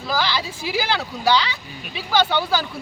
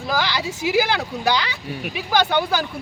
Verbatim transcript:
అది serial అనుకుందా, big boss house అనుకుందా?